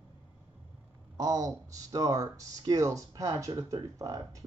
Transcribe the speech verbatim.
All-Star Skills patch out of thirty-five.